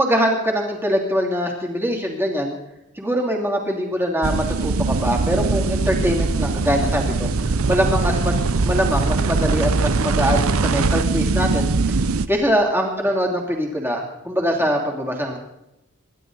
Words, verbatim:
maghahanap ka ng intellectual na stimulation, ganyan, siguro may mga pelikula na matututo ka pa. Pero kung entertainment lang, kagaya na sabi ko, malamang at mas, malamang mas madali at mas magaan sa mental space natin kaysa ang panonood ng pelikula, kumbaga sa pagbabasa ng